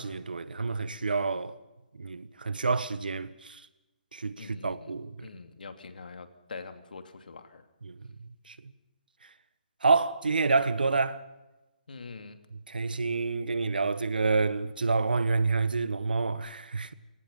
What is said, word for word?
时间多一点，他们很需要你，很需要时间去去照顾。对，嗯，要平常要带他们多出去玩儿。嗯，是。好，今天也聊挺多的，嗯，开心跟你聊这个，知道哦，原来你还有这只龙猫啊。